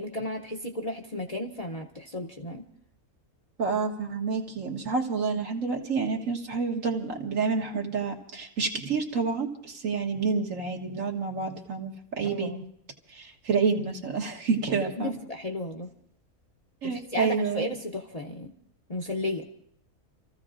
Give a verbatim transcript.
الجامعة تحسي كل واحد في مكان فما بتحصلش، فاهم؟ فاه فهماكي، مش عارفة والله. أنا لحد دلوقتي يعني في ناس صحابي بفضل بنعمل الحوار ده، مش كتير طبعا، بس يعني بننزل عادي، بنقعد مع بعض فاهمة في أي بيت، اه، في العيد مثلا كده الحاجات دي فاهمة. بتبقى حلوة والله. تحسي قاعدة عشوائية أيوه. بس تحفة يعني، ومسلية.